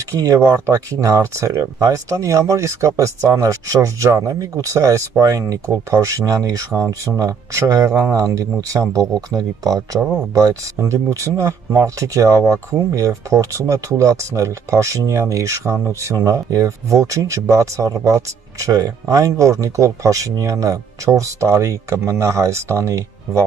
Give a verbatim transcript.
եւ արտաքին հարցերը։ Հայաստանի համար իսկապես ծանր շրջան է, միգուցե այս պահին Նիկոլ Փաշինյանի իշխանությունը չհեռանա ընդդիմության բողոքների պատճառով, բայց ընդդիմությունը մարդիկ է հավաքում եւ փորձում է թույլատրել Փաշինյանի իշխանությունը եւ ոչինչ բացառված չէ։ Այն, որ Նիկոլ Փաշինյանը չորս տարի կմնա Հայաստանի